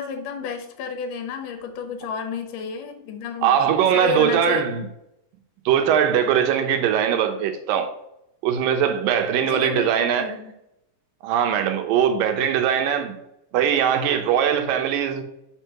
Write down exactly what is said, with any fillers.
एकदम बेस्ट करके देना, मेरे को तो कुछ और नहीं चाहिए एकदम। आपको मैं दो चार दो चार डेकोरेशन की डिजाइन भेजता हूँ, उसमें से बेहतरीन वाली डिजाइन है। हाँ मैडम, वो बेहतरीन डिजाइन है भाई। यहाँ की रॉयल फैमिलीज